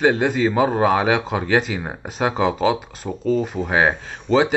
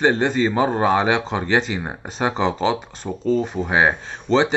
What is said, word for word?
الذي مر على قريتنا سقطت سقوفها